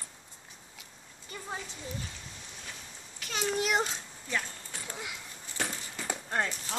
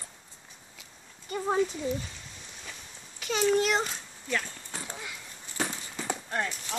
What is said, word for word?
Give one to me. Can you? Yeah. All right. I'll